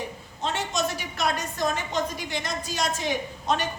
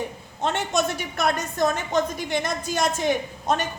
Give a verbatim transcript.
অনেক positive card এসছে, অনেক পজিটিভ এনার্জি আছে, অনেক